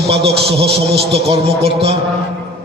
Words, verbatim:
সম্পাদক সহ সমস্ত কর্মকর্তা